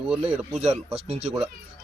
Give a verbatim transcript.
ఊర్లో ఇక్కడ పూజలు ఫస్ట్ నుంచి కూడా